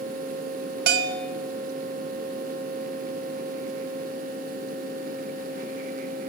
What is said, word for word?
(no speech)